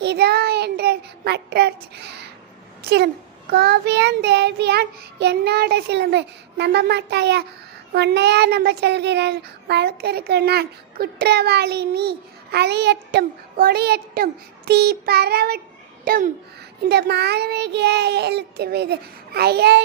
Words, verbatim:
இதோ என்ற மற்றொரு சிலம்பு. கோவியான் தேவியான் என்னோட சிலம்பு. நம்ப மாட்டாயா? உன்னையா நம்ப சொல்கிறார்? வழக்கிற்கு நான் குற்றவாளி. நீ அழியட்டும், ஒளியட்டும், தீ பரவட்டும். இந்த மாணவியை எழுத்து வீது ஐயா.